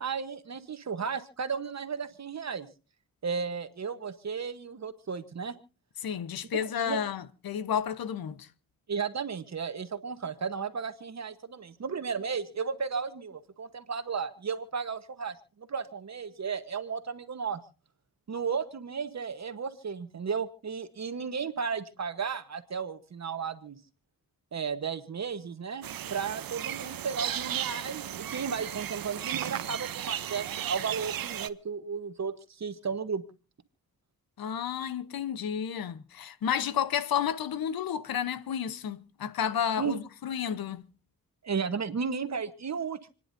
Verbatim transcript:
Aí, nesse churrasco, cada um de nós vai dar cem reais. É, eu, você e os outros oito, né? Sim, despesa é igual para todo mundo. Exatamente, esse é o consórcio. Cada um vai pagar cem reais todo mês. No primeiro mês, eu vou pegar os mil, eu fui contemplado lá, e eu vou pagar o churrasco. No próximo mês, é, é um outro amigo nosso. No outro mês, é, é você, entendeu? E, e ninguém para de pagar até o final lá dos é, dez meses, né? Pra todo mundo pegar os mil reais. E quem vai contemplando primeiro acaba com acesso ao valor primeiro que os outros que estão no grupo. Ah, entendi. Mas de qualquer forma, todo mundo lucra, né, com isso. Acaba Sim. usufruindo. Exatamente, ninguém perde. E o último,